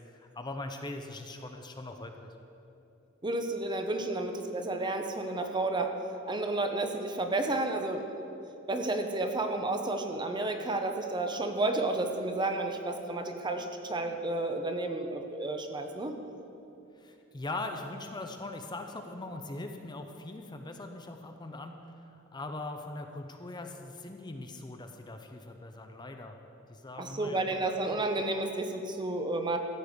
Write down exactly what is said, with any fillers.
Aber mein Schwedisch ist schon ist schon noch holprig. Würdest du dir denn wünschen, damit du es besser lernst, von deiner Frau oder anderen Leuten, dass sie dich verbessern? Also, ich weiß, ich hatte jetzt die Erfahrung im Austausch in Amerika, dass ich da schon wollte, auch dass die mir sagen, wenn ich was grammatikalisch total äh, daneben äh, schmeiße, ne? Ja, ich wünsche mir das schon. Ich sage es auch immer und sie hilft mir auch viel, verbessert mich auch ab und an. Aber von der Kultur her sind die nicht so, dass sie da viel verbessern, leider. Die sagen Ach so, weil halt, denen das dann unangenehm ist, dich so zu äh,